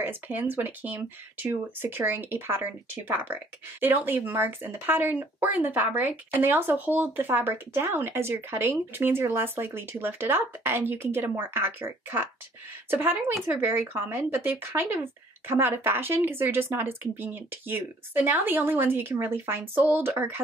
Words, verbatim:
as pins when it came to securing a pattern to fabric. They don't leave marks in the pattern or in the fabric, and they also hold the fabric down as you're cutting, which means you're less likely to lift it up and you can get a more accurate cut. So pattern weights are very common, but they've kind of come out of fashion because they're just not as convenient to use. So now the only ones you can really find sold are